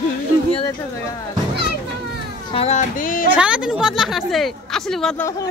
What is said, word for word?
সারাদিন সারাদিন বদলা খাচ্ছে আসলে বদলা